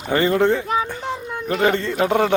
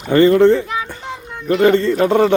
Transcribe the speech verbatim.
അవి ഇങ്ങോട്ടേക്ക് ഇങ്ങോട്ട് അടിക്ക് രണ്ടര